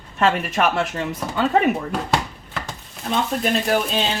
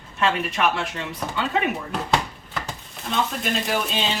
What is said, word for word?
having to chop mushrooms on a cutting board. I'm also going to go in